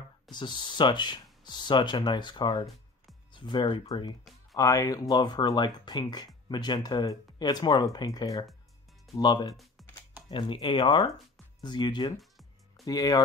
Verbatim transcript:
This is such, such a nice card. It's very pretty. I love her like pink magenta. It's more of a pink hair. Love it. And the A R, Zyujin. The A R